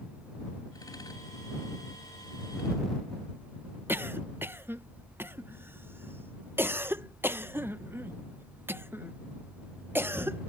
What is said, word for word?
(no speech)